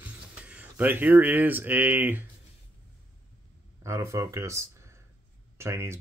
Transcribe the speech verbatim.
But here is a out of focus Chinese